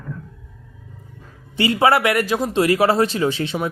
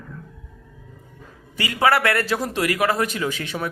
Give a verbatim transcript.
Tilpara barrage যখন তৈরি করা হয়েছিল সেই সময়